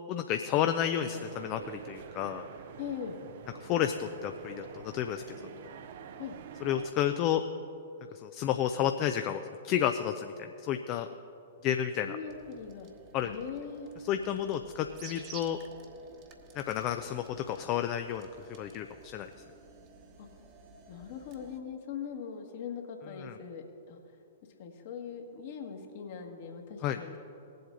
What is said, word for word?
をなんか触らないようにするためのアプリというか、ほう。なんかフォレストってアプリだと、例えばですけど、その、うん。それを使うと、なんかそのスマホを触ってない時間は、その木が育つみたいな、そういったゲームみたいな、そういうアプリが。あるんですよね。へえ。そういったものを使ってみると、なんかなかなかスマホとかを触れないような工夫ができるかもしれないですね。あ、なるほど、全然そんなの知らなかったです。うん。あ、確かにそういうゲーム好きなんで、ま、確はい。かに